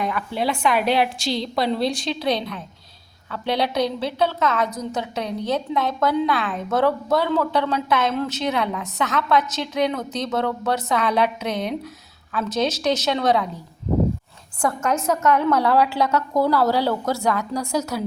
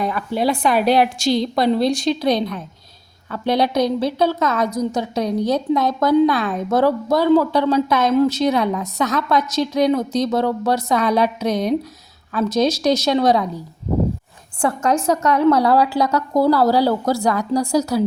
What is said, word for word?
आपल्याला साडेआठची पनवेलची ट्रेन आहे. आपल्याला ट्रेन भेटेल का? अजून तर ट्रेन येत नाही. पण नाही, बरोबर मोटरमन टाईमशीर आला. सहा पाचची ट्रेन होती, बरोबर सहाला ट्रेन आमचे स्टेशनवर आली. सकाळ सकाळ मला वाटलं का कोण आवरा लवकर जात नसेल, थंडी